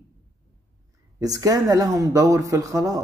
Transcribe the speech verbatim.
إذ كان لهم دور في الخلاص.